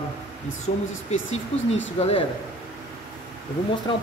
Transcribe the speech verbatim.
E somos específicos nisso, galera. Eu vou mostrar um